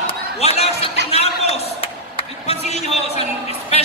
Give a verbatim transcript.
Wala sa tinapos. Pansinin nyo, sa